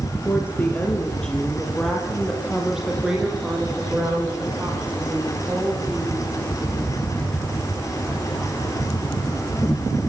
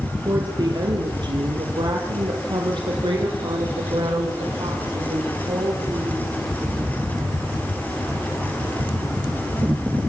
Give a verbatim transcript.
Towards the end of June, the bracken that covers the greater part of the ground at the top will be in full bloom.